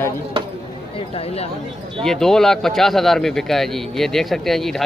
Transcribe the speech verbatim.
जी ये ढाई लाख ये दो लाख पचास हज़ार में बिका है जी। ये देख सकते हैं जी।